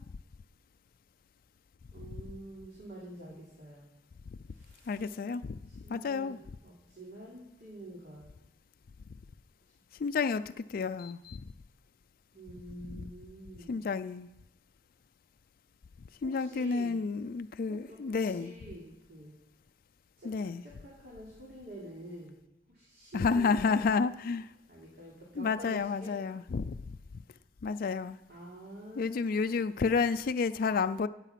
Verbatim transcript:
음, 무슨 말인지 알겠어요. 알겠어요? 맞아요. 없지만 뛰는 것. 심장이 어떻게 뛰어요? 음. 심장이. 심장 뛰는 그, 네. 그 네. 짝짝하는 소리 내는 맞아요, 맞아요. 맞아요. 아. 요즘, 요즘 그런 시계 잘 안 보,